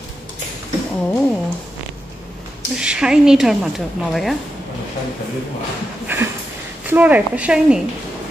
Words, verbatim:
Oh, shiny tar mata, Mavaya. Fluorite, shiny.